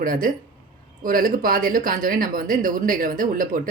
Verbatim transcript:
கூடாது. ஓரளவுக்கு பாதி அளவு காஞ்சோடனே நம்ம வந்து இந்த உருண்டைகளை வந்து உள்ளே போட்டு